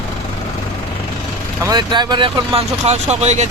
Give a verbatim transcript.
আমাদের ড্রাইভার এখন মাংস খাওয়ার শখ হয়ে গেছে।